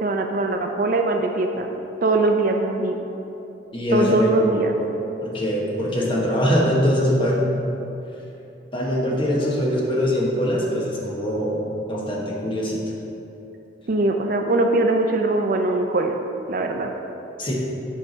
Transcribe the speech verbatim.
te van a tomar una cola y van de fiesta todos los días así, Y todos eso, los días. porque, porque están trabajando, entonces van, van a invertir en sus sueños, pero sin polas, pues es como bastante curiosito. Sí, o sea, uno pierde mucho el rumbo en un hall, la verdad. Sí.